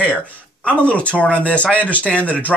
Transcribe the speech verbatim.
hair. I'm a little torn on this. I understand that a dry